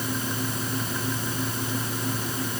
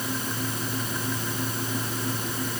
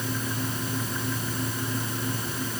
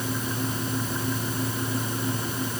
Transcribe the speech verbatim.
(no speech)